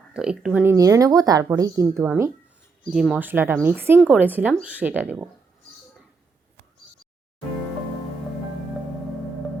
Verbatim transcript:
তো একটুখানি নেড়ে নেব, তারপরেই কিন্তু আমি যে মশলাটা মিক্সিং করেছিলাম সেটা দেব।